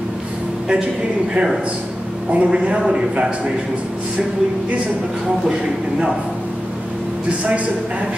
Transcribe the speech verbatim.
Educating parents on the reality of vaccinations simply isn't accomplishing enough. Decisive action